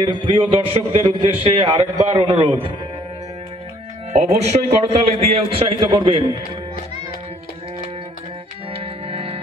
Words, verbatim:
প্রিয় দর্শকদের উদ্দেশ্যে আরেকবার অনুরোধ, অবশ্যই করতালি দিয়ে উৎসাহিত করবেন।